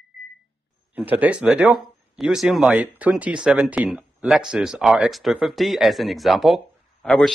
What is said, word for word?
In today's video, using my twenty seventeen Lexus R X three fifty as an example, I will